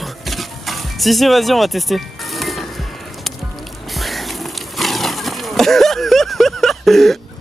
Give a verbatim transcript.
Si, si, vas-y, on va tester.